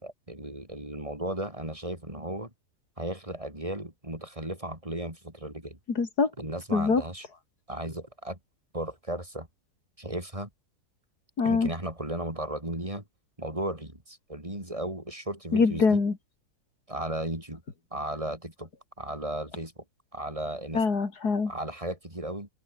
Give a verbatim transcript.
ال- الموضوع ده انا شايف ان هو هيخلق اجيال متخلفة عقليا في الفترة اللي جاية. بالظبط. الناس ما عندهاش. بالظبط. عايز اكبر كارثة شايفها، يمكن مم. احنا كلنا متعرضين ليها، موضوع الريلز الريلز او الشورت فيديوز دي، جدا. على يوتيوب، على تيك توك، على الفيسبوك، على انستا، فعلا فعلا. على حاجات كتير قوي.